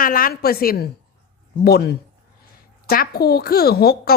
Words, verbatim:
ล้านเปอร์เซ็นต์บนจับคู่คือหก